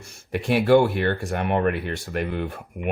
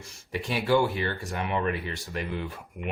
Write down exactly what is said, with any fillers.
They can't go here because I'm already here, so they move one.